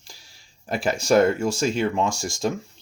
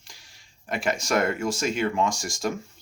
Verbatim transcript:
Okay, so you'll see here my system.